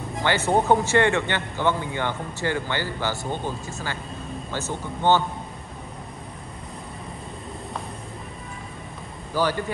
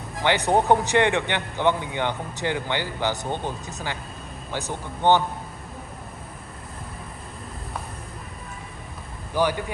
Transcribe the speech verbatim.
Máy số không chê được nha, các bác mình không chê được máy và số của chiếc xe này. Máy số cực ngon. Rồi tiếp theo